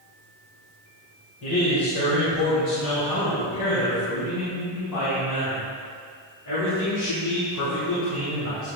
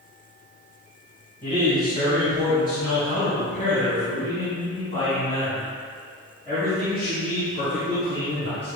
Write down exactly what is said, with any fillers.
It is very important to know how to prepare their food in inviting them. Everything should be perfectly clean and nice.